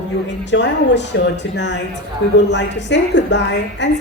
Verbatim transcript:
You enjoy our show tonight. We would like to say goodbye and